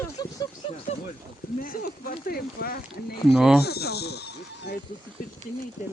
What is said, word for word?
No.